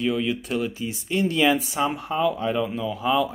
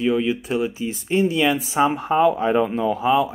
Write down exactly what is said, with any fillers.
your utilities in the end somehow. I don't know how.